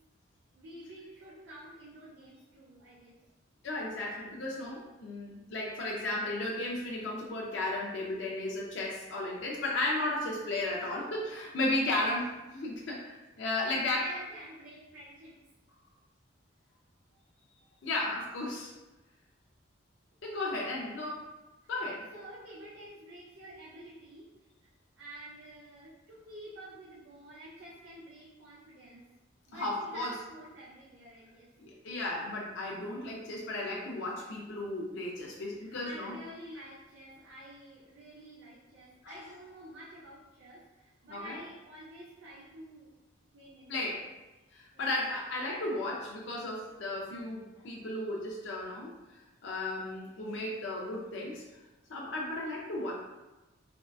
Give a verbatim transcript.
Beaching should count indoor games too, I guess. Yeah, exactly. Because no, mm, like for example, indoor games when it comes about carom, table tennis, or chess, all intense. But I'm not a chess player at all. Maybe carom, yeah, like that. Carom can break friendships. Yeah, of course. Then go ahead and no, go ahead. So, table tennis breaks your ability and uh, to keep up with the ball, and chess can break confidence. But Of these are course. sports everywhere, I guess. Y- Yeah, but I don't like chess, but I like to watch people who play chess bas- because I no. really like chess. I really like chess. I don't know much about chess, but Okay. I always try to win in Play. chess. But I, Yeah. I I like to watch because of the few people who just uh, know um, who make the good things. So, but but I like to watch.